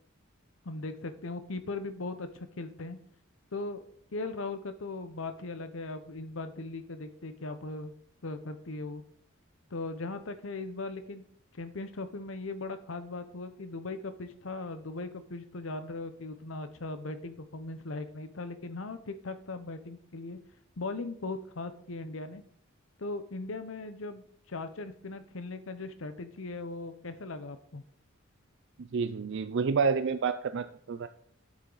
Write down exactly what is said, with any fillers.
हम देख सकते हैं वो कीपर भी बहुत अच्छा खेलते हैं। तो केएल राहुल का तो बात ही अलग है। अब इस बार दिल्ली का देखते हैं क्या प- करती है वो। तो जहाँ तक है इस बार, लेकिन चैंपियंस ट्रॉफी में ये बड़ा खास बात हुआ कि दुबई का पिच था, और दुबई का पिच तो जान रहे हो कि उतना अच्छा बैटिंग परफॉर्मेंस लायक नहीं था, लेकिन हाँ ठीक ठाक था बैटिंग के लिए। बॉलिंग बहुत खास की इंडिया ने। तो इंडिया में जब चार चार स्पिनर खेलने का जो स्ट्रेटेजी है वो कैसा लगा आपको? जी जी जी, वही बारे में बात करना चाहता था।